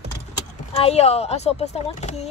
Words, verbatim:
Aí, ó, a sopa estão aqui.